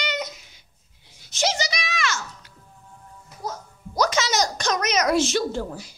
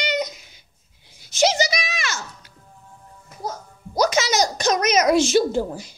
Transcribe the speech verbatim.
She's a girl. What, what kind of career is you doing?